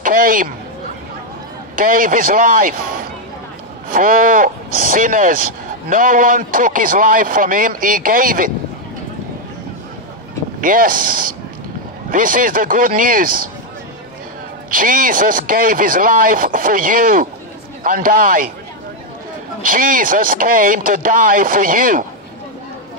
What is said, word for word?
came, gave his life for sinners. No one took his life from him, he gave it. Yes, this is the good news. Jesus gave his life for you and I. Jesus came to die for you.